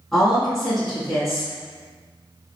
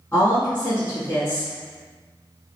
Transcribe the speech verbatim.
All consented to this,